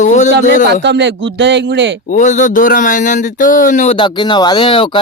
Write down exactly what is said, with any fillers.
ఊరు పక్కం గుద్ద కూడా ఊరు దూరం అయినందుకు నువ్వు దక్కినావు. అదే ఒక